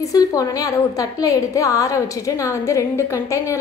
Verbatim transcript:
whistle போனோடனே அதை ஒரு தட்டில் எடுத்து ஆற வச்சுட்டு நான் வந்து ரெண்டு கண்டெய்னர்